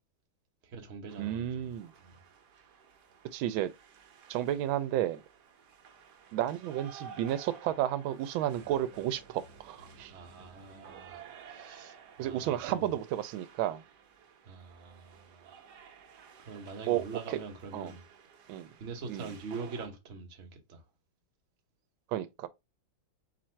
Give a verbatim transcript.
걔가 정배잖아. 음, 그치, 이제 정배긴 한데 나는 왠지 미네소타가 한번 우승하는 꼴을 보고 싶어. 아, 그래서 우승을 한 번도 못 해봤으니까. 아, 그럼 만약에 뭐, 오케이. 올라가면 어, 그러면 음, 미네소타랑 음, 뉴욕이랑 붙으면 재밌겠다. 그러니까.